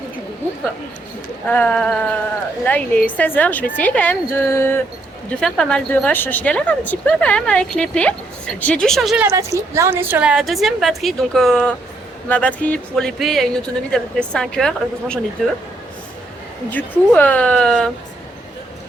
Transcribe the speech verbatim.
Du groupe. Euh, là, il est seize heures. Je vais essayer quand même de, de faire pas mal de rush. Je galère un petit peu quand même avec l'épée. J'ai dû changer la batterie. Là, on est sur la deuxième batterie. Donc, euh, ma batterie pour l'épée a une autonomie d'à peu près cinq heures. Heureusement, j'en ai deux. Du coup, euh,